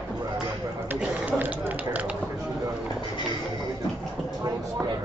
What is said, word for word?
Right, right, but I think that's not fair because you know